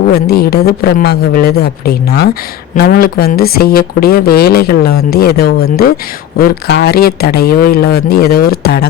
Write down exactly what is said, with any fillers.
வந்து இடதுபுறமாக விழுது அப்படின்னா நம்மளுக்கு வந்து செய்யக்கூடிய வேலைகளில் வந்து ஏதோ வந்து ஒரு காரிய தடையோ இல்லை வந்து ஏதோ ஒரு தடை